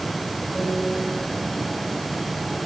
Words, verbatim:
(no speech)